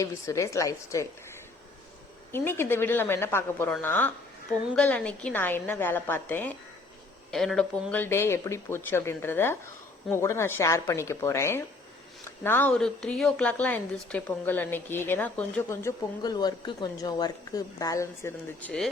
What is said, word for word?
Suresh life style. இன்னைக்கு இந்த video நம்ம என்ன பார்க்க போறோம்னா, பொங்கல் அன்னைக்கு நான் என்ன வேலை பார்த்தேன், என்னோட பொங்கல் டே எப்படி போச்சு அப்படின்றத உங்க கூட நான் ஷேர் பண்ணிக்க போறேன். நான் ஒரு த்ரீ ஓ கிளாக்லாம் எழுந்திரிச்சிட்டேன் பொங்கல் அன்னைக்கு. ஏன்னா கொஞ்சம் கொஞ்சம் பொங்கல் ஒர்க்கு கொஞ்சம் ஒர்க்கு பேலன்ஸ் இருந்துச்சு.